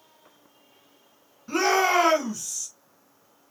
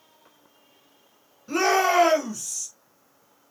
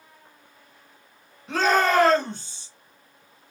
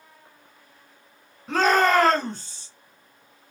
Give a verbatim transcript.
Loose!